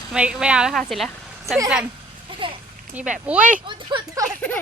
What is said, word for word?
ไม่ไม่เอาแล้วค่ะเสร็จแล้วสั้นๆนี่แบบอุ้ย